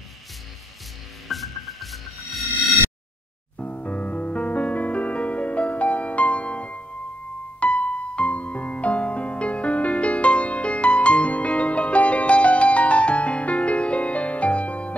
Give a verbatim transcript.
(no speech)